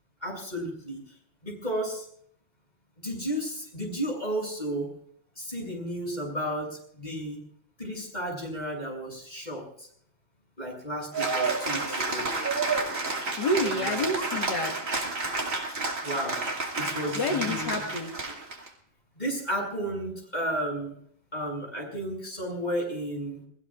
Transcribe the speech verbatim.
Absolutely. Because did you s- did you also see the news about the three star general that was shot like last week or two weeks ago? Really, I didn't see that. Yeah, it was Where did it really. happen? This happened, um, um, I think somewhere in